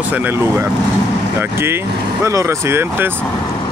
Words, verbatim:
en el lugar. Aquí pues los residentes